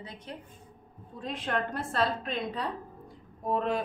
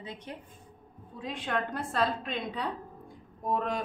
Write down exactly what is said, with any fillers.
देखिए पूरी शर्ट में सेल्फ प्रिंट है और